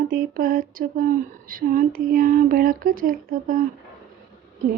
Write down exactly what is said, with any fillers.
ದೀಪ ಹಚ್ಚುವ ಶಾಂತಿಯ ಬೆಳಕ ಚೆಲ್ಲುವ